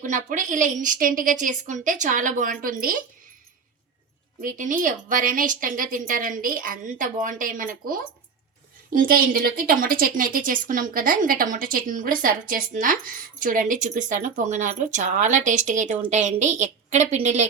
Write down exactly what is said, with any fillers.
ఉన్నప్పుడు ఇలా ఇన్స్టెంట్గా చేసుకుంటే చాలా బాగుంటుంది. వీటిని ఎవరైనా ఇష్టంగా తింటారండి, అంత బాగుంటాయి మనకు. ఇంకా ఇందులోకి టమాటో చట్నీ అయితే చేసుకున్నాం కదా, ఇంకా టమాటో చట్నీని కూడా సర్వ్ చేస్తున్నా. చూడండి చూపిస్తాను. పొంగనాలు చాలా టేస్టీగా అయితే ఉంటాయండి, ఎక్కడ పిండి లేకుండా